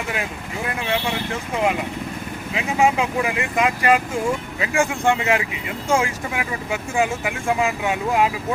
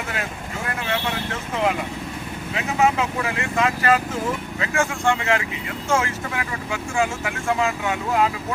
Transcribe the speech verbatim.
లేదు, ఎవరైనా వ్యాపారం చేసుకోవాలా. వెంగమాంబ కూడలి సాక్షాత్తు వెంకటేశ్వర స్వామి గారికి ఎంతో ఇష్టమైనటువంటి భక్తురాలు, తల్లి సమానరాలు. ఆమె